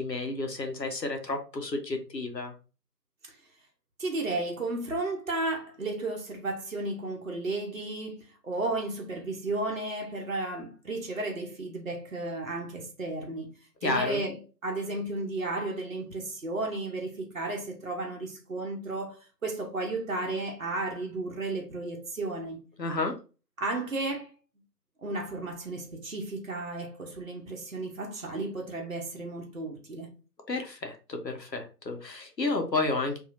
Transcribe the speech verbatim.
Meglio senza essere troppo soggettiva? Ti direi confronta le tue osservazioni con colleghi o in supervisione per eh, ricevere dei feedback eh, anche esterni. Chiaro? Tenere ad esempio un diario delle impressioni, verificare se trovano riscontro, questo può aiutare a ridurre le proiezioni. Ah-ah. Anche una formazione specifica, ecco, sulle impressioni facciali potrebbe essere molto utile. Perfetto, perfetto. Io poi ho anche